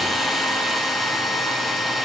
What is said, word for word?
(no speech)